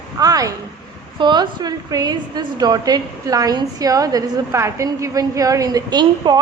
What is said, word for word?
I. First we'll trace this dotted lines here. There is a pattern given here in the ink pot.